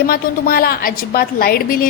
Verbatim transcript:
माध्यमातून तुम्हाला अजिबात लाईट बिल